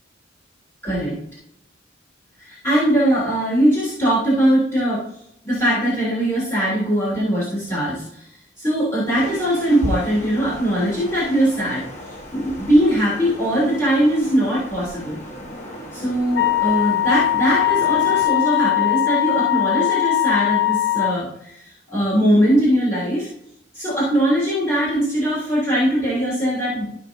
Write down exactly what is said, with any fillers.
Correct. And uh, uh, you just talked about uh, the fact that whenever you're sad, you go out and watch the stars. So uh, that is also important, you know, acknowledging that you're sad. Being happy all the time is not possible. So uh, that that is also a source of happiness, that you acknowledge that you're sad at this uh, uh, moment in your life. So acknowledging that instead of uh, trying to tell yourself that